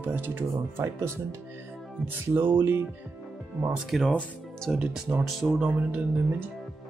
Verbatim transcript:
opacity to around five percent and slowly mask it off so that it's not so dominant in the image.